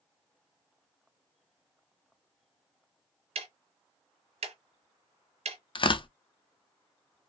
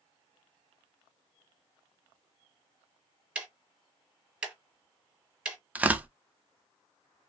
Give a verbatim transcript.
(no speech)